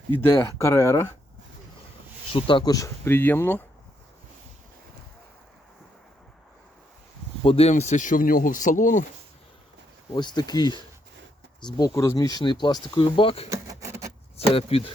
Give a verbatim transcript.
йде Carrera, що також приємно. Подивимося, що в нього в салону. Ось такий збоку розміщений пластиковий бак. Це під